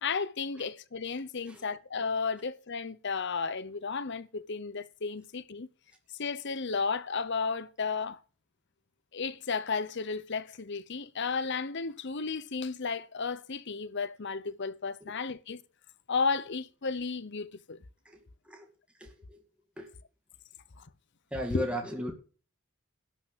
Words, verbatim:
I think experiencing such a different uh, environment within the same city says a lot about uh, its uh, cultural flexibility. Uh, London truly seems like a city with multiple personalities, all equally beautiful. Yeah, you're absolute.